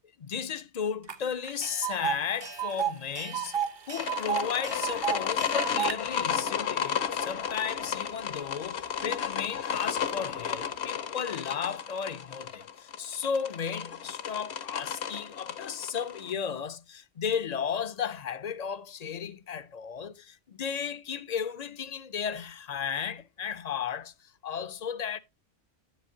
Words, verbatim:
This is totally sad for men who provide support but rarely receive it. Sometimes, even though when men ask for help, people laugh or ignore them. So men stop asking. After some years, they lost the habit of sharing at all. They keep everything in their hand and hearts. Also, that